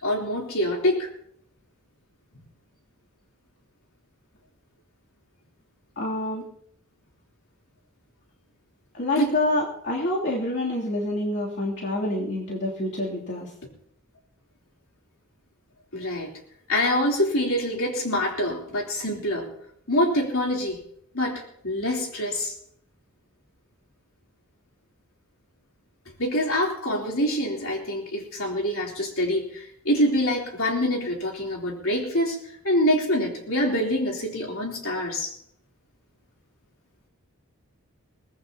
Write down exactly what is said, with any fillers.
or more chaotic? Um, like, uh, I hope everyone is listening of and traveling into the future with us. Right. And I also feel it'll get smarter but simpler. More technology but less stress. Because our conversations, I think, if somebody has to study, it'll be like one minute we're talking about breakfast, and next minute we are building a city on stars.